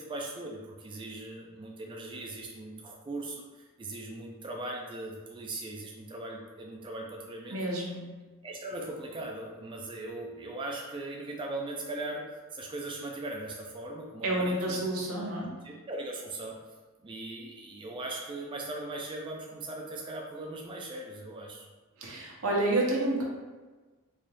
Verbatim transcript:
para a escolha, porque exige muita energia, existe muito recurso, exige muito trabalho de, de polícia, existe muito trabalho, muito trabalho de patrulhamento. Mesmo. É extremamente complicado, mas eu, eu acho que, inevitavelmente, se calhar, se as coisas se mantiverem desta forma... Como é a única solução, não é? É a única solução. E, e eu acho que mais tarde ou mais cedo vamos começar a ter, se calhar, problemas mais sérios, eu acho. Olha, eu tenho um,